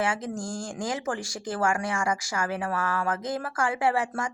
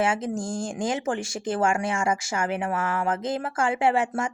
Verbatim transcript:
එයාගේ nail polish එකේ වර්ණය ආරක්ෂා වෙනවා. වගේම කල් පැවැත්මත්